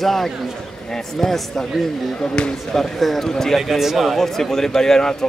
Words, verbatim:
Zaghi, Nesta, quindi proprio il parterre. Tutti i campioni del mondo, forse potrebbe arrivare un altro